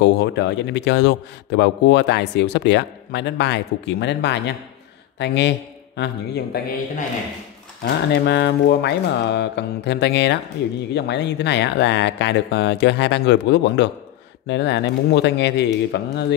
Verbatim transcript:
phụ hỗ trợ cho anh em đi chơi luôn. Từ bầu cua, tài, xỉu, sấp đĩa, máy đánh bài, phụ kiện máy đánh bài nha. Tai nghe, à, những cái dòng tai nghe như thế này nè. Đó, anh em uh, mua máy mà cần thêm tai nghe đó, ví dụ như cái dòng máy như thế này á, là cài được uh, chơi hai ba người Bluetooth vẫn được. Nên là anh em muốn mua tai nghe thì vẫn